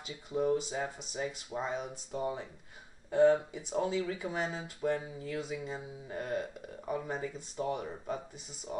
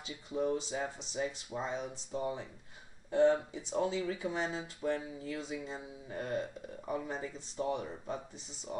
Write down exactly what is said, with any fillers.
to close F S X while installing. Um, it's only recommended when using an uh, automatic installer, but this is